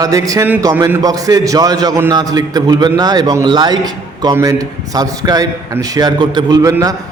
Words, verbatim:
দেখছেন কমেন্ট বক্সে জয় জগন্নাথ লিখতে ভুলবেন না এবং like, comment, subscribe and share করতে ভুলবেন না।